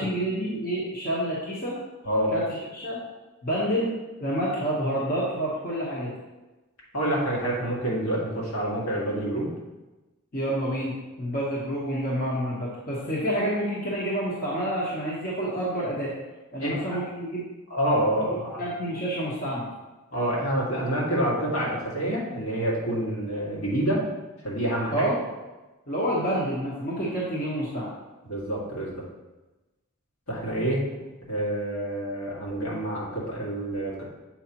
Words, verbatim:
جندي ايه شامله كيسه، اه. كارت شاشه، بندل، رامات، هارد هاردات، هارد كل حاجاتها. اقول لك حاجه حلوه، احنا ممكن دلوقتي نخش على موقع البادل جروب. يلا بينا الباتل جروب ونجمعهم على الباتل، بس في حاجات ممكن كده نجيبها مستعمله عشان عايز ياخد اكبر اداء. يعني مثلا يبقى ممكن نجيب اه اه كارت شاشه مستعمل. اه احنا هنت- هنركز على القطع الاساسيه اللي هي تكون آه، جديده، عشان دي اهم حاجه. اه اللي هو البندل مثلا ممكن كارت نجيبه مستعمل. بالظبط بالظبط. فاحنا ايه، آه هنجمع قطع